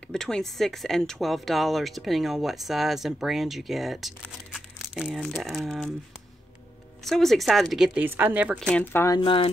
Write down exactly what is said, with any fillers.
between six and twelve dollars, depending on what size and brand you get. And um, so I was excited to get these. I never can find mine.